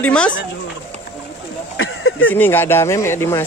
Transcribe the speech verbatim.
Dimas? Di sini nggak ada meme ya Dimas.